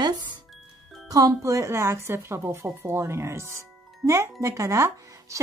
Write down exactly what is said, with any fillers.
is completely acceptable for foreigners. ね。だから、